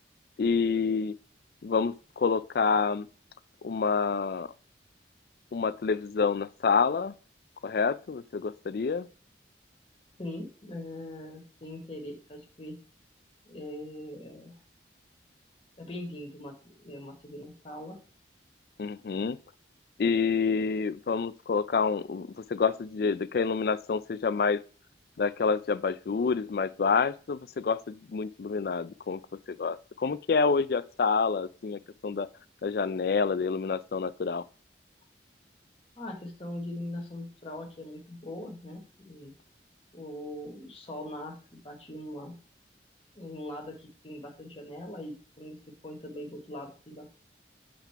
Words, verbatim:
e vamos colocar uma, uma televisão na sala, correto? Você gostaria? Sim, ah, tenho interesse. Acho que é, é bem-vindo uma, é uma T V na sala. Uhum. E vamos colocar um. Você gosta de, de que a iluminação seja mais daquelas de abajures, mais baixas, ou você gosta de muito iluminado? Como que você gosta? Como que é hoje a sala, assim, a questão da, da janela, da iluminação natural? Ah, a questão de iluminação natural aqui é muito boa, né? E o sol nasce, bate uma, em um lado aqui que tem bastante janela, e quando você põe também do outro lado que